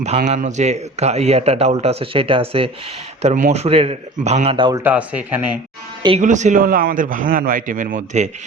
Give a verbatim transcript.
ভাঙানো যে ইয়াটা ডাউলটা আছে সেটা আছে, তারপর মসুরের ভাঙা ডাউলটা আছে এখানে। এইগুলো ছিল হলো আমাদের ভাঙানো আইটেমের মধ্যে।